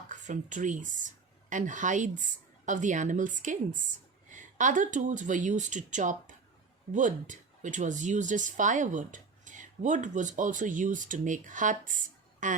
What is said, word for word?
from trees and hides of the animal skins. Other tools were used to chop wood, which was used as firewood. Wood was also used to make huts